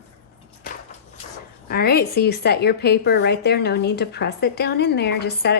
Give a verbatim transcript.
All right, so you set your paper right there. No need to press it down in there. Just set